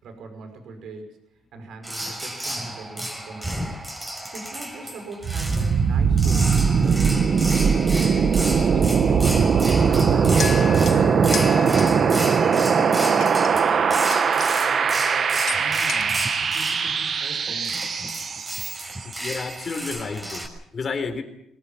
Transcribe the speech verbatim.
record multiple takes, and handle the system and the response. It's not just about handling nice You're absolutely right, bro. Because I agree.